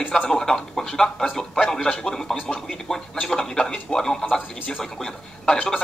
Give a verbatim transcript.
Регистрация новых аккаунтов биткоин кошелька растет, поэтому в ближайшие годы мы вполне сможем увидеть биткоин на четвертом или пятом месте по объемам транзакций среди всех своих конкурентов. Далее, что касается